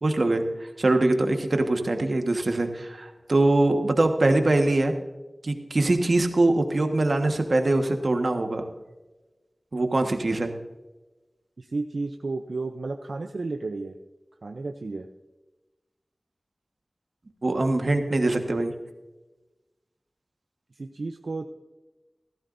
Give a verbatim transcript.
पूछ लोगे? चलो ठीक है, तो एक एक करके पूछते हैं, ठीक है, एक दूसरे से। तो बताओ, पहली पहली है कि किसी चीज को उपयोग में लाने से पहले उसे तोड़ना होगा, वो कौन सी चीज है? किसी चीज को उपयोग मतलब खाने से रिलेटेड ही है? खाने का चीज है? वो हम हिंट नहीं दे सकते भाई। किसी चीज को